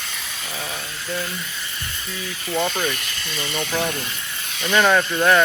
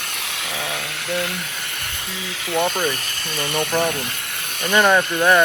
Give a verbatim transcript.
uh, then he cooperates, you know, no problem. And then after that,